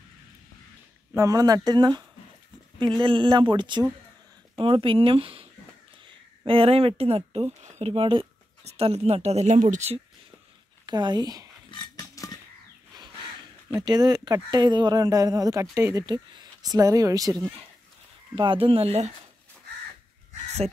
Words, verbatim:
നമ്മൾ നട്ടിരുന്ന പില്ലെല്ലാം പൊടിച്ചു. നമ്മൾ പിന്നും വേറെയും വെട്ടി നട്ടു. ഒരുപാട് സ്ഥലത്ത് നട്ടു. അതെല്ലാം പൊടിച്ചു കായ്. മറ്റേത് കട്ട് ചെയ്ത് കുറേ ഉണ്ടായിരുന്നു. അത് കട്ട് ചെയ്തിട്ട് സ്ലറി ഒഴിച്ചിരുന്നു. അപ്പോൾ അതും നല്ല